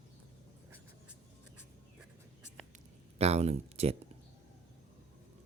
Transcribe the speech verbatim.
เก้าหนึ่งเจ็ด